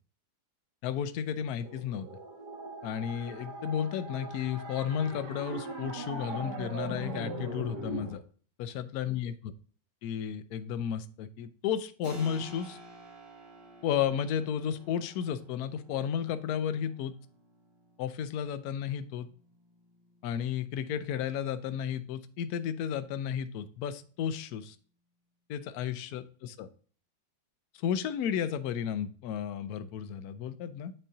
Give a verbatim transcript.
ह्या गोष्टी कधी माहितीच नव्हत्या. आणि एक ते बोलतात ना, की फॉर्मल कपड्यावर स्पोर्ट्स शू घालून फिरणारा एक ॲटिट्यूड होता माझा. तशातला मी एक होतो, की एकदम मस्त, की तोच फॉर्मल शूज अ, म्हणजे तो जो स्पोर्ट्स शूज असतो ना, तो फॉर्मल कपड्यावरही तोच, ऑफिसला जातानाही तोच आणि क्रिकेट खेळायला जातानाही तोच, इथे-तिथे जातानाही तोच. बस तोच शूज. तेच आयुष्य तसं. सोशल मीडियाचा परिणाम अ, भरपूर झाला. बोलतात ना